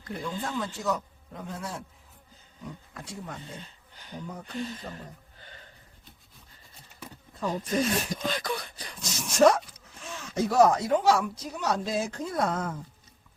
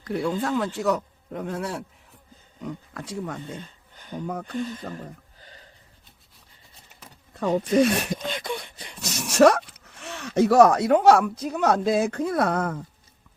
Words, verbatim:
그래, 영상만 찍어. 그러면은 응. 아 찍으면 안 돼. 엄마가 큰 실수한 거야. 다 없애. 진짜? 이거 이런 거 안 찍으면 안 돼. 큰일 나.